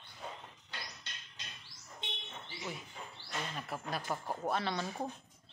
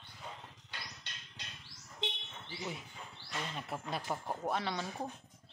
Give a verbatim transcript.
Uy, ay, nagpakuan naman ko.